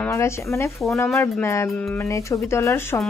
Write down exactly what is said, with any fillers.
আমার কাছে মানে ফোন আমার মানে ছবি তোলার সময়